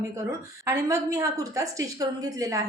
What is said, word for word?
करून आणि मग मी हा कुर्ता स्टिच करून घेतलेला आहे।